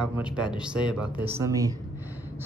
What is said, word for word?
Not much bad to say about this. Let me